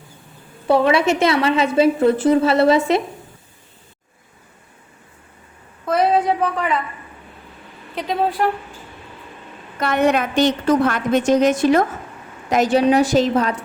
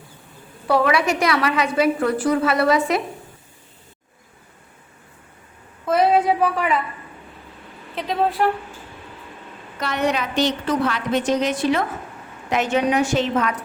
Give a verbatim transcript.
পকোড়া খেতে আমার হাজব্যান্ড প্রচুর ভালোবাসে। হয়ে গেছে পকোড়া, খেতে বসো। কাল রাতে একটু ভাত বেঁচে গেছিলো, তাই জন্য সেই ভাত